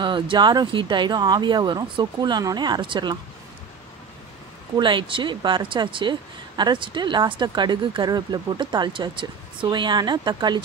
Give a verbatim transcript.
ஜாரும் heat ஆகிடும், ஆவியாக வரும். ஸோ கூலானோடனே அரைச்சிடலாம். கூல் ஆயிடுச்சு. இப்போ அரைச்சாச்சு. அரைச்சிட்டு லாஸ்ட்டாக கடுகு கருவேப்பிலை போட்டு தாளிச்சாச்சு. சுவையான தக்காளி